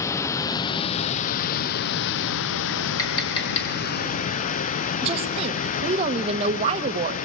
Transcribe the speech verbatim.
Just think, we don't even know why the war